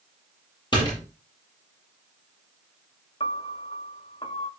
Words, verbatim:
(no speech)